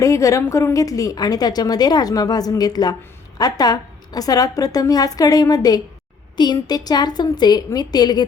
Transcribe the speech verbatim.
कढई गरम करून घेतली आणि त्याच्यामध्ये राजमा भाजून घेतला. आता सर्वात प्रथम ह्याच कढईमध्ये तीन ते चार चमचे मी तेल घेत